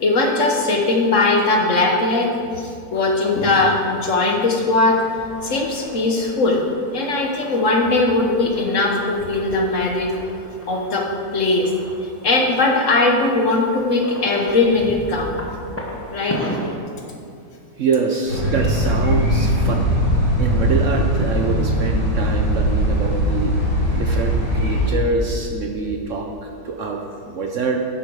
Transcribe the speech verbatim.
Even just sitting by the black lake, watching the giant squid seems peaceful, and I think one day would be enough to feel the magic of the place. And but I do want to make every minute count, right? Yes, that sounds fun. In Middle Earth, I would spend time learning about the different creatures, maybe talk to a wizard